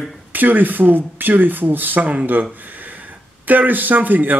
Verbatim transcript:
beautiful, beautiful sound. There is something else.